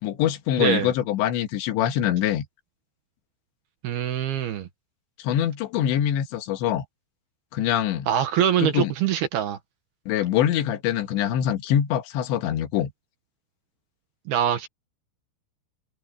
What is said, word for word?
먹고 싶은 거 네. 이거저거 많이 드시고 하시는데 음. 저는 조금 예민했었어서 그냥 아, 그러면은 조금 조금 힘드시겠다. 네, 멀리 갈 때는 그냥 항상 김밥 사서 다니고 아,